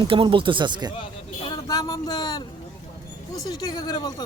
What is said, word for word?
কেমন বলতেছে আজকে? দাম আমাদের পঁচিশ টাকা করে বলতে